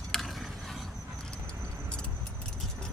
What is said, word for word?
(no speech)